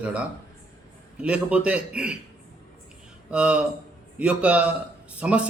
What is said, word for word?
లేకపోతే ఈ యొక్క సమస్య